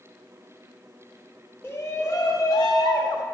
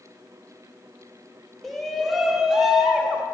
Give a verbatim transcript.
(no speech)